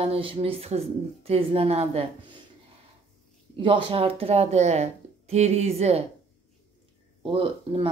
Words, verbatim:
Mis tezlanadi, yoshartiradi, terizni o nima